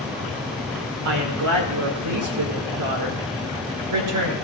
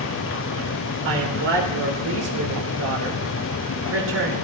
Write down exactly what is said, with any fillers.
I am glad you are pleased with your daughter. Return